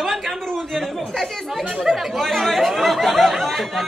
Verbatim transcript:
Kawan kamu berhenti.